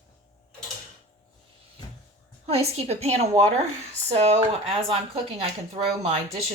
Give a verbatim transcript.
I always keep a pan of water, so as I'm cooking I can throw my dishes